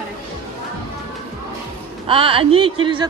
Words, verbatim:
А, они келе жатыр.